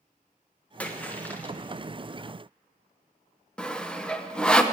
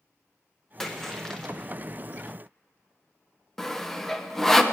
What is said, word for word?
(no speech)